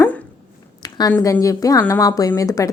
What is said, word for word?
అందుకని చెప్పి అన్నం ఆ పొయ్యి మీద పెడతాను.